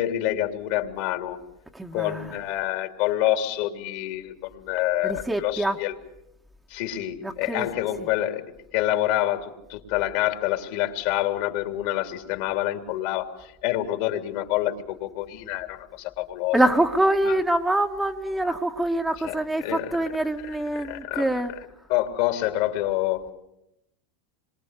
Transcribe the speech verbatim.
rilegature a mano che con, eh, con l'osso di con, eh, l'osso di sì sì okay, e anche sì, con sì. quelle che lavorava tut, tutta la carta, la sfilacciava una per una, la sistemava, la incollava, era un odore di una colla tipo cocoina, era una cosa favolosa. La cocoina, mamma mia, la cocoina, cosa cioè, mi hai fatto eh, venire in mente? Eh, cose proprio